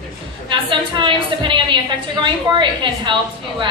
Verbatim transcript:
Now sometimes, depending on the effect you're going for, it can help to uh,